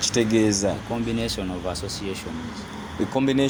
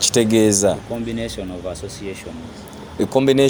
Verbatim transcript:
kitegeeza combination of association. A combination